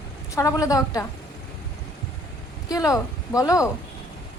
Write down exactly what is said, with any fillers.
ছড়া বলে দাও একটা। কি হলো বলো?